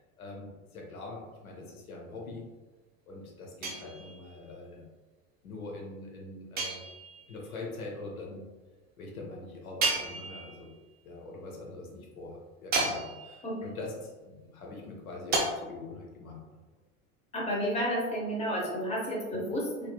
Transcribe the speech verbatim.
Ähm, ist ja klar, ich meine, das ist ja ein Hobby und das geht halt nun mal äh, nur in, in, äh, in der Freizeit oder dann, wenn ich dann mal nicht arbeite, also, ja, oder was anderes nicht vorhabe. Ja, okay. Und das habe ich mir quasi auch zur Gewohnheit gemacht. Aber wie war das denn genau? Also du hast jetzt bewusst